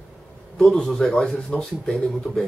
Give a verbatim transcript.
todos os heróis eles não se entendem muito bem.